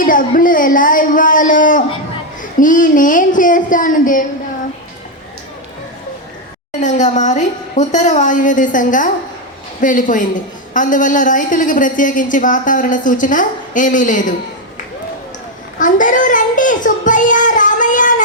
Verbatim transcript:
డబ్బులు ఎలా ఇవ్వాలో నేనేం చేస్తాను దేవుడా. మారి ఉత్తర వాయువ్య దిశగా వెళ్ళిపోయింది. అందువల్ల రైతులకు ప్రత్యేకించి వాతావరణ సూచన ఏమీ లేదు. అందరూ రండి, సుబ్బయ్య